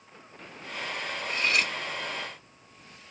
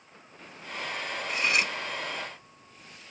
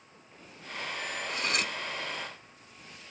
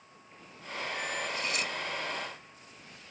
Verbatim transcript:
(no speech)